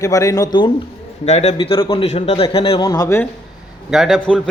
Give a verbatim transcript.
একেবারেই নতুন গাড়িটার ভিতরে কন্ডিশনটা দেখেন এমন হবে গাড়িটা ফুল